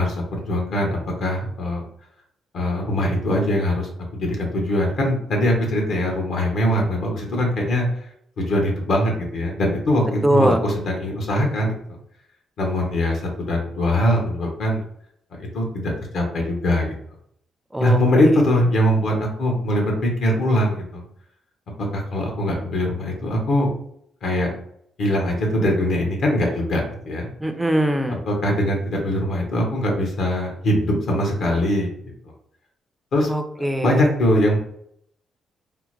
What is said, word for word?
harus aku perjuangkan? Apakah, eee eee, rumah itu aja yang harus aku jadikan tujuan? Kan tadi aku cerita ya, rumah yang mewah, yang bagus itu kan kayaknya tujuan hidup banget gitu ya, dan itu waktu itu Betul. aku sedang ingin usahakan gitu. Namun ya satu dan dua hal menyebabkan, eee, itu tidak tercapai juga gitu. Nah, momen itu Oke. tuh yang membuat aku mulai berpikir ulang gitu, apakah kalau aku nggak beli rumah itu, aku kayak hilang aja tuh dari dunia ini? Kan nggak juga gitu ya. Mhm. Ataukah dengan tidak beli rumah itu aku nggak bisa hidup sama sekali gitu. Terus, eee, Oke. banyak tuh yang